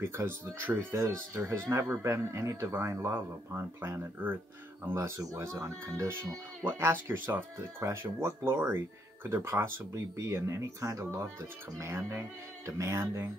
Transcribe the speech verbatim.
because the truth is, there has never been any divine love upon planet Earth unless it was unconditional. Well, ask yourself the question, what glory could there possibly be in any kind of love that's commanding, demanding,